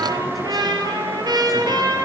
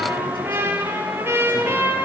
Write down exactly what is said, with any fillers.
(no speech)